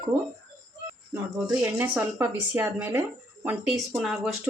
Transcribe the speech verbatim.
ನೋಡ್ಬೋದು. ಎಣ್ಣೆ ಸ್ವಲ್ಪ ಬಿಸಿ ಆದಮೇಲೆ ಒಂದು ಟೀ ಸ್ಪೂನ್ ಆಗುವಷ್ಟು